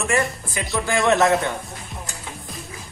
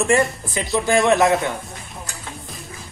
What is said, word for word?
Set করতে হবে লাগাতে হবে।